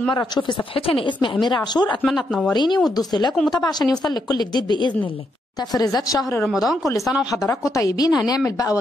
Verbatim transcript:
مرة تشوفي صفحتي، انا اسمي اميرة عاشور، اتمنى تنوريني وتدوسي لايك ومتابعة عشان يوصلك كل جديد باذن الله. تفريزات شهر رمضان، كل سنة وحضراتكم طيبين. هنعمل بقى